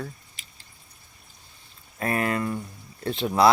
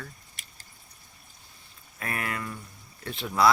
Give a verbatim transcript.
and it's a nice